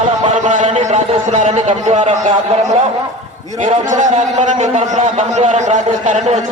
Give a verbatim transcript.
పాల్గొనాలని డ్రా చేస్తున్నారని కమిటీ వారి యొక్క ఆధ్వర్యంలో మీరు వచ్చిన రాకపోయినా మీ తరఫున కమిటీ వారు డ్రా చేస్తారని